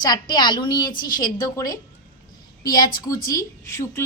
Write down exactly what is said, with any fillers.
চারটে আলু নিয়েছি সেদ্ধ করে, পেঁয়াজ কুচি, শুকনো